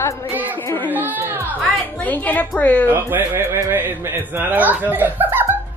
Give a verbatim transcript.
Lincoln. All right, Lincoln. Lincoln approved. Oh, wait, wait, wait, wait. It's not over till the...